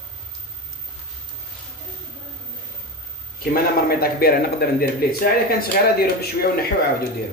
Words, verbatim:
كيما انا مرمي طاك بير انا نقدر ندير بليه ساعه الا كانت صغيره ديرو بشويه ونحيو عاودو ديرو.